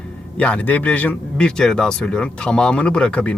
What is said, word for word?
Yani debriyajın, bir kere daha söylüyorum, tamamını bırakabilmeniz